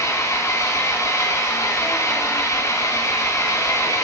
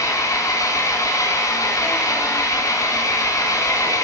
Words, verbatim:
(no speech)